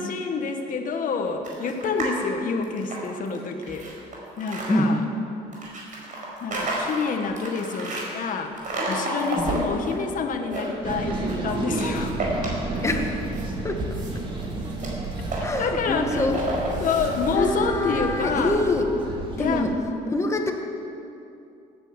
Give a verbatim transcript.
しいんですけど言ったんですよ、意を決して。その時なんかなんか綺麗なドレスを着た後ろに住むお姫様になりたいって言ったんですよ。だからそう妄想っていうか、でも物語